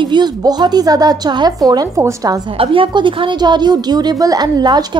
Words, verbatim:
Reviews बहुत ही ज्यादा अच्छा है, फोर एंड फोर स्टार्स है। अभी आपको दिखाने जा रही हूँ ड्यूरेबल एंड लार्ज